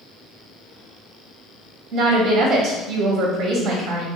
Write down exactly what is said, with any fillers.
Not a bit of it, you overpraise my kind.